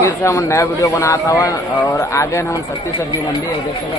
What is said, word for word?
फिर से हम नया वीडियो बनाता हुआ और आगे हम सत्ती सब्जी मंडी है, जैसे